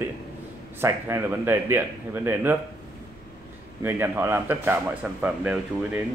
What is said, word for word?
sạch hay là vấn đề điện hay vấn đề nước. Người Nhật họ làm tất cả mọi sản phẩm đều chú ý đến